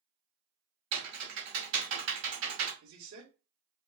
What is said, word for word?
Is he sick?